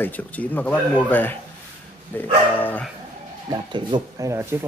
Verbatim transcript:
bảy triệu chín mà các bác mua về để uh, đạp thể dục hay là chiếc